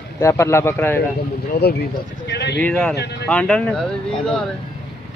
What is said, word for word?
ਤੇ ਪਰਲਾ ਬੱਕਰਾ ਜਿਹੜਾ ਉਹਦਾ ਵੀਹ ਹਜ਼ਾਰ ਵੀਹ ਹਜ਼ਾਰ ਆਂਡਲ ਨੇ